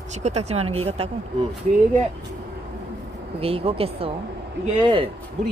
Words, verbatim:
지코딱지만한 게 익었다고? 응. 그게 그게 익었겠어. 이게 물이